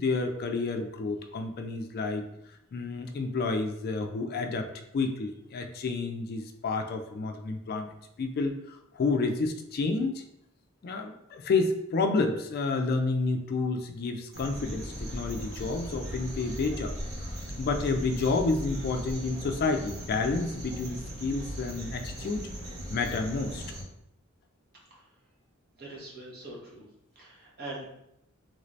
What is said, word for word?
their career growth. Companies like mm, employees uh, who adapt quickly. A change is part of modern employment. People who resist change uh, face problems. Uh, learning new tools gives confidence. Technology jobs often pay better, but every job is important in society. Balance between skills and attitude matter most. That is ve- so true. And